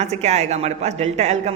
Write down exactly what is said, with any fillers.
यहाँ से क्या आएगा हमारे पास, डेल्टा एल का